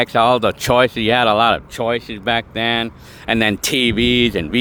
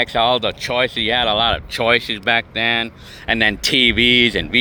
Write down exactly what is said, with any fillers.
All the choices, you had a lot of choices back then, and then T Vs and